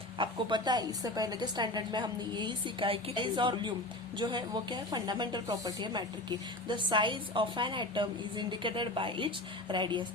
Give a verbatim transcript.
आपको पता है इससे पहले के स्टैंडर्ड में हमने यही सीखा है कि साइज और वॉल्यूम जो है वो क्या है, फंडामेंटल प्रॉपर्टी है मैटर की। The size of an atom is indicated by its radius.